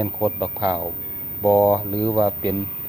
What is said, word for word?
เป็นโคตรบักเผาบอหรือว่าเป็น